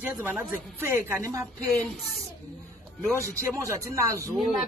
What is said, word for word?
Tiedza vana dzekupfeka nemapendi ndo zvichemo zvatinazvo.